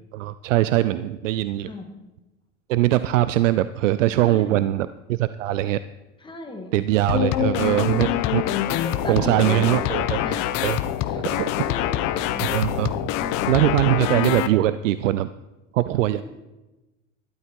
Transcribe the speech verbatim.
อ๋อใช่ใช่เหมือนได้ยินอยู่ค่ะเป็นมิตรภาพใช่ไหมแบบเออถ้าช่วงวันแบบเทศกาลอะไรเงี้ยใช่ติดยาวเลยเออเออนึกนึกโครงสร้างนี้เนาะเออเออแล้วที่บ้านคุณกระแตนี่แบบอยู่กันกี่คนครับครอบครัวใหญ่